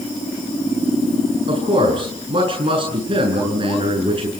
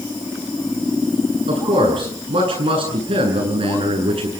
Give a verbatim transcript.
Of course, much must depend on the manner in which it